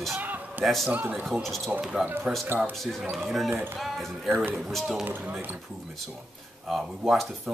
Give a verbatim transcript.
That's something that coaches talked about in press conferences and on the internet as an area that we're still looking to make improvements on. Uh, we watched the film.